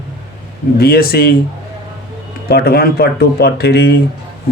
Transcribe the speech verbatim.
B S C part one part two part three